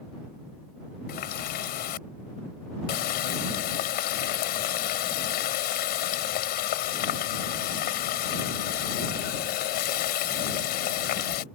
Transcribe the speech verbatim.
(no speech)